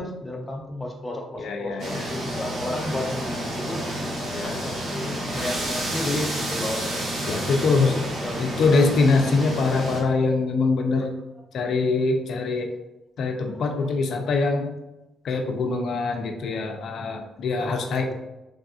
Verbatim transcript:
dalam kampung masuk pelosok pelosok ya, pelosok ya, ya. Orang buat itu ya sendiri itu itu destinasinya para para yang memang benar cari cari cari tempat untuk wisata yang kayak pegunungan gitu ya, uh, dia harus naik